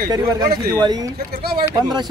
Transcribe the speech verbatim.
शेतकरी वर्गाची दिवाळी पंधराशे